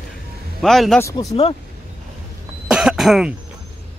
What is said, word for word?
Mayli, nasib qilsin-a.